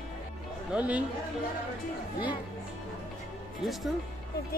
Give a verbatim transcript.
Lolly, eat. Used to?